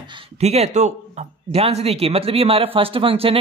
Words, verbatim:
ठीक है, तो ध्यान से देखिए, मतलब ये हमारा फर्स्ट फंक्शन है